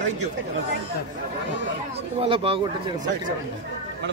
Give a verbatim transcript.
Thank you. వాళ్ళ బాగొట్టండి.